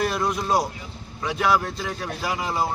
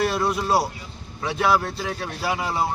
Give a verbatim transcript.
రోజుల్లో ప్రజా వ్యతిరేక విధానాల